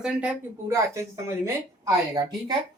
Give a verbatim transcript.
है कि पूरा अच्छे से समझ में आएगा। ठीक है।